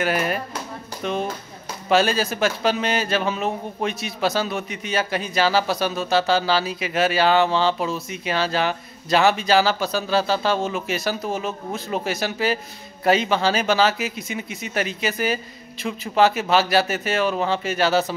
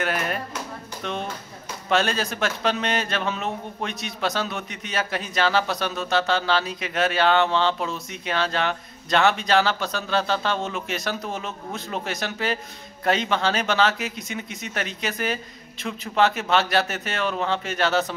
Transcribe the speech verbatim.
रहे हैं। तो पहले जैसे बचपन में जब हम लोगों को कोई चीज़ पसंद होती थी या कहीं जाना पसंद होता था, नानी के घर यहाँ वहाँ पड़ोसी के यहाँ जहाँ जहाँ भी जाना पसंद रहता था वो लोकेशन, तो वो लोग उस लोकेशन पे कई बहाने बना के किसी न किसी तरीके से छुप छुपा के भाग जाते थे और वहाँ पे ज़्यादा समय